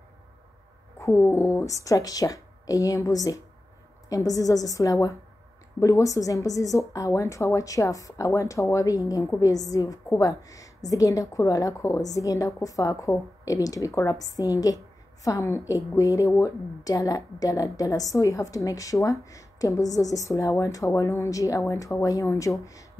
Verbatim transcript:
ku structure ey'embuzi. Embuzi zo zisulawa buli wosuza embuzi zo awantu awakyafu, awantu awabinga enkuba ezikuba zigenda kulwalako, zigenda kufaako, ebintu bikorapsinge, faamu eggwerewo ddala ddala ddala. So you have to make sure embuzi zo zisula awantu awalungi, awantu awayonjo.